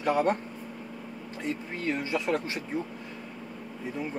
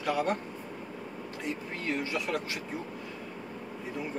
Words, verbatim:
la rabat. Et puis euh, je gère sur la couchette du haut. Et donc